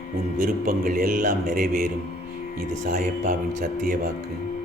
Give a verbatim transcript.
உன் விருப்பங்கள் எல்லாம் நிறைவேறும். இது சாயப்பாவின் சத்திய வாக்கு.